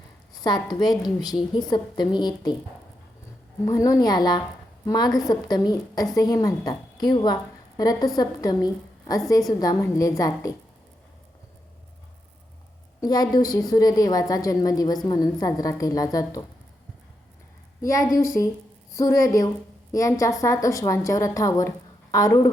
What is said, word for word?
सातव्या दिवशी ही सप्तमी येते, म्हणून याला माघ सप्तमी असेही म्हणतात किंवा रथसप्तमी असे सुद्धा म्हणले जाते. या दिवशी सूर्यदेवाचा जन्मदिवस म्हणून साजरा केला जातो. या दिवशी सूर्यदेव यांच्या सात अश्वांच्या रथावर आरूढ